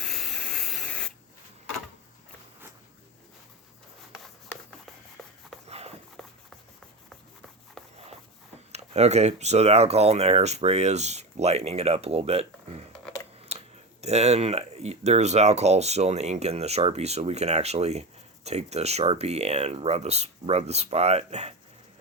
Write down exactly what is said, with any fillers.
Okay, so the alcohol in the hairspray is lightening it up a little bit. Then there's alcohol still in the ink and the Sharpie, so we can actually take the Sharpie and rub a, rub the spot.